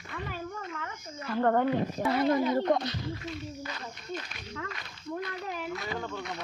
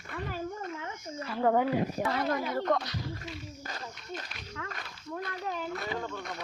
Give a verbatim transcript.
அங்கே வந்து அங்கே இருக்கும்.